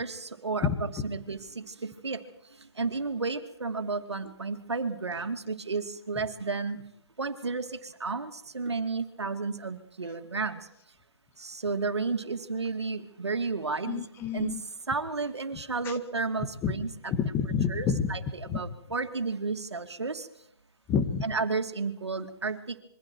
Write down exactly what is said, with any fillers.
or approximately sixty feet, and in weight from about one point five grams, which is less than zero point zero six ounce, to many thousands of kilograms. So the range is really very wide, and some live in shallow thermal springs at temperatures slightly above forty degrees Celsius, and others in cold Arctic